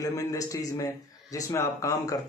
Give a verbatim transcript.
film industries में जिसमें आप काम करते